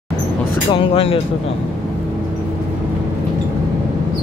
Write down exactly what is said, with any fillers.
哦，是刚关的车上。